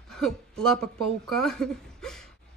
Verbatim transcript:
лапок паука.